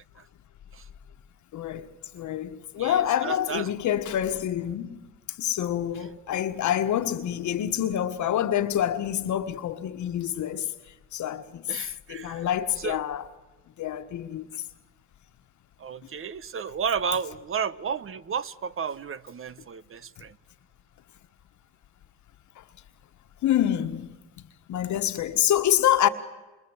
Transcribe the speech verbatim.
Right, right. Well, Yes, I'm that's not a that's wicked person, so I I want to be a little helpful. I want them to at least not be completely useless, so at least they can light so. their their dailies. Okay, so what about what what will you, what superpower would you recommend for your best friend? My best friend. So it's not